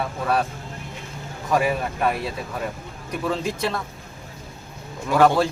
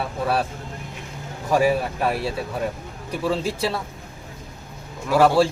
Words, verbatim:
ওরা ঘরে একটা ইয়েতে ঘরে ক্ষতিপূরণ দিচ্ছে না, ওরা বলছে